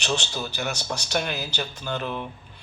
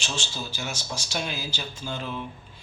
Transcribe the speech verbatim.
చూస్తూ చాలా స్పష్టంగా ఏం చెప్తున్నారు?